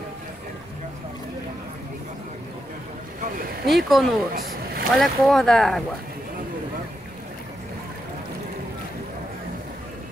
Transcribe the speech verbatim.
Mykonos. Olha a cor da água.